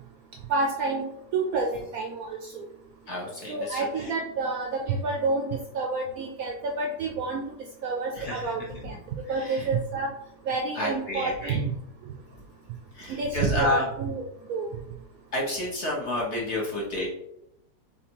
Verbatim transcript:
past time to present time also. I would say So that's I think okay. that uh, the people don't discover the cancer, but they want to discover about the cancer because this is a very I agree, I agree. important. They Because should uh, want to do. I've seen some uh, video footage